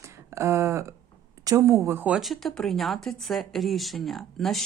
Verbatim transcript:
Чому ви хочете прийняти це рішення? На